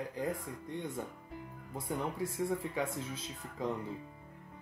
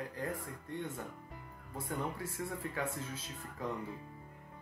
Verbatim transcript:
é certeza, você não precisa ficar se justificando.